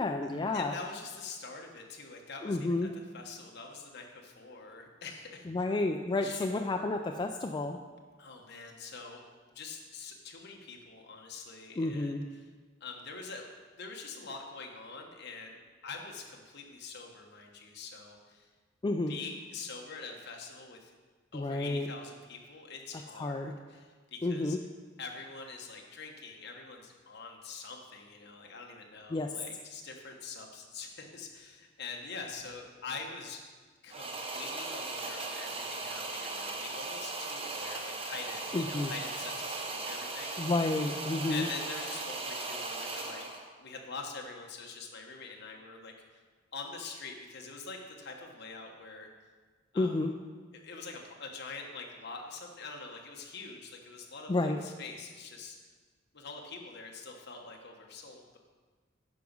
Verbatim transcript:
And And yeah. that was just the start of it too, like, that wasn't even at the Mhm. festival, that was the night before. Right, right, so what happened at the festival? Oh, man, so, just s too many people, honestly, and, Mhm. um, there was a there was just a lot going on, and I was completely sober, mind you, so, Mhm. being sober at a festival with over eighty Right. thousand people, it's That's hard hard. because Mhm. everyone is, like, drinking, everyone's on something, you know, like, I don't even know, like, Yes. just different substances, and, yeah, so I was completely unaware of everything happening around me, almost too aware, like, heightened, you know, Mhm. heightened sensitivity to everything, Right, and mhm. then there was this moment or two where we were, like we had lost everyone, so it's just my roommate and I, we were, like, on the street because it was, like, the type of layout where, um, Mhm. it it was like a p a giant, like, lot or something, I don't know, like, it was huge, like, it was a lot of, like, Right. space, it's just with all the people there, it still felt, like, oversold, but